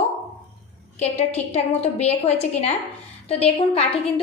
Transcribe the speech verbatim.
কেকটা ঠিকঠাক মতো বেক হয়েছে কিনা। তো দেখুন কাঠি কিন্তু